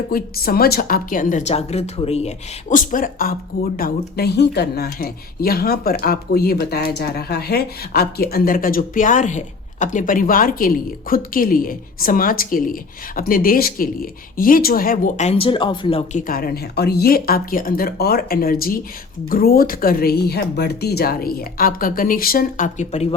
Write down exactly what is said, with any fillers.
कोई समझ आपके अंदर जागृत हो रही है, उस पर आपको डाउट नहीं करना है। यहाँ पर आपको ये बताया जा रहा है, आपके अंदर का जो प्यार है अपने परिवार के लिए, खुद के लिए, समाज के लिए, अपने देश के लिए, ये जो है वो एंजल ऑफ लव के कारण है। और ये आपके अंदर और एनर्जी ग्रोथ कर रही है, बढ़ती जा रही है। आपका कनेक्शन आपके परिवार